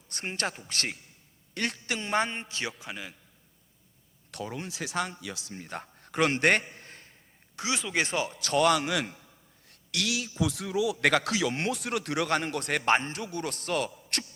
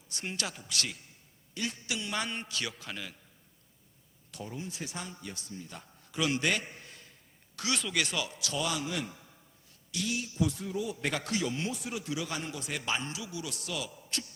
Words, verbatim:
승자 독식, 일 등만 기억하는 더러운 세상이었습니다. 그런데 그 속에서 저항은 이곳으로 내가 그 연못으로 들어가는 것에 만족으로서